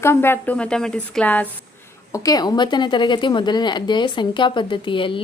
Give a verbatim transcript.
Come back to mathematics class. Okay, ಒಂಬತ್ತನೇ ತರಗತಿ ಮೊದಲನೇ ಅಧ್ಯಾಯ ಸಂಖ್ಯಾ ಪದ್ಧತಿಯಲ್ಲಿ